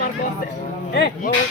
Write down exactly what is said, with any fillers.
Eh,